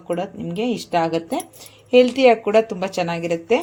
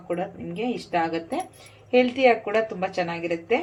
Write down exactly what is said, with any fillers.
ಕೂಡ ನಿಮಗೆ ಇಷ್ಟ ಆಗುತ್ತೆ. ಹೆಲ್ತಿಯಾಗಿ ಕೂಡ ತುಂಬ ಚೆನ್ನಾಗಿರುತ್ತೆ.